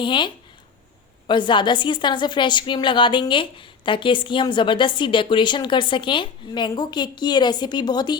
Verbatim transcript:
हैं और ज़्यादा सी इस तरह से फ्रेश क्रीम लगा देंगे ताकि इसकी हम ज़बरदस्त सी डेकोरेशन कर सकें। मैंगो केक की ये रेसिपी बहुत ही